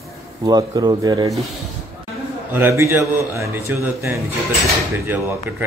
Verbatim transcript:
Walker हो गया ready. और अभी जब वो नीचे उतरते हैं, नीचे उतर के फिर जब वॉकर